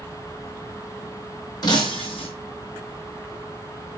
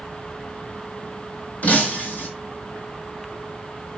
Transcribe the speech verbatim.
(no speech)